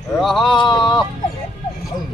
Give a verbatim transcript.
Jaha.